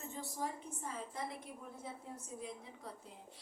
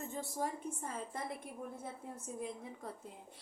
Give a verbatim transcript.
जो स्वर की सहायता लेके बोली जाती है उसे व्यंजन कहते हैं।